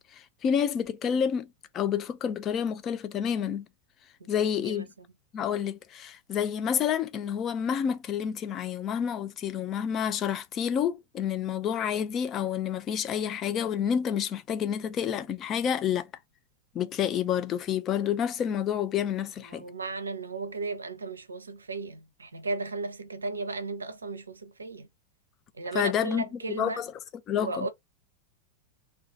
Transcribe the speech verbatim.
في ناس بتتكلم او بتفكر بطريقة مختلفة تماما. زي زي ايه ايه؟ مثلا؟ هقولك. زي مثلا ان هو مهما اتكلمتي معاه ومهما قلتي له ومهما شرحتي له ان الموضوع عادي او ان مفيش اي حاجة وان انت مش محتاج ان انت تقلق من حاجة، لا، بتلاقي برضو فيه برضو نفس الموضوع وبيعمل نفس الحاجة. ومعنى ان هو كده يبقى انت مش واثق فيا، احنا كده دخلنا في سكة تانية بقى، ان انت اصلا مش واثق فيا. لما انا فده اقول لك ممكن كلمة يبوظ اصلا العلاقة. وأقول